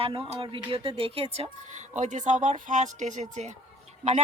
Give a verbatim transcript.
জানো আমার ভিডিওতে দেখেছো ওই যে সবার ফার্স্ট এসেছে মানে